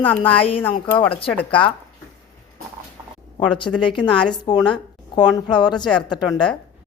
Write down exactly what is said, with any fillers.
നന്നായി നമുക്ക് ഉടച്ചെടുക്കാം. ഉടച്ചതിലേക്ക് നാല് സ്പൂണ് കോൺഫ്ലവർ ചേർത്തിട്ടുണ്ട്.